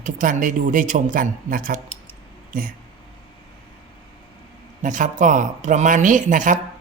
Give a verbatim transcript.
ทุกท่านได้ดูได้ชมกันนะครับเนี่ยนะครับก็ประมาณนี้นะครับ